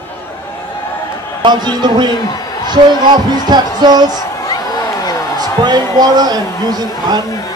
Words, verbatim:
Comes in the ring, showing off his tattoos, spraying water and using un